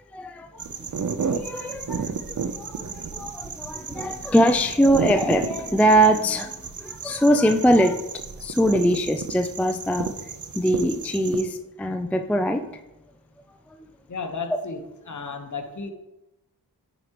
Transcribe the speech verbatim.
Cashew F F. That's so simple, it so delicious. Just pasta, the cheese, and pepper, right? Yeah, that's it. And the key